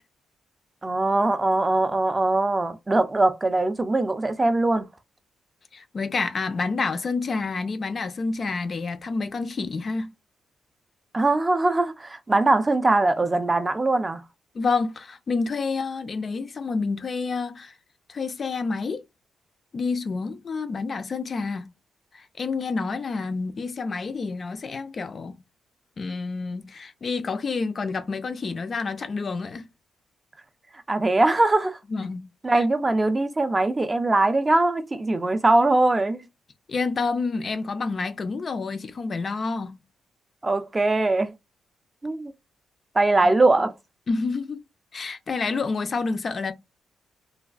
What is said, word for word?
Ờ, ờ, ờ, ờ, ờ. Được được, cái đấy chúng mình cũng sẽ xem luôn. Với cả à, bán đảo Sơn Trà, đi bán đảo Sơn Trà để à, thăm mấy con khỉ ha. Bán đảo Sơn Trà là ở gần Đà Nẵng luôn à? Vâng, mình thuê ờ, đến đấy xong rồi mình thuê ờ, thuê xe máy đi xuống ờ, bán đảo Sơn Trà. Em nghe nói là đi xe máy thì nó sẽ kiểu ừm, đi có khi còn gặp mấy con khỉ nó ra nó chặn đường ấy. À thế á? Vâng. Này nhưng mà nếu đi xe máy thì em lái đấy nhá, chị chỉ ngồi sau thôi. Yên tâm, em có bằng lái cứng rồi, chị không phải lo. Ok. Tay lái lụa. Tay lái lụa ngồi sau đừng sợ lật.